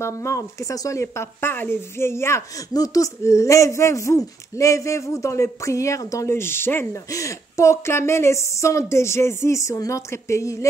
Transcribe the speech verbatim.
maman, que ce soit les papas, les vieillards, nous tous, levez-vous, levez-vous dans les prières, dans le jeûne, proclamez le sang de Jésus sur notre pays.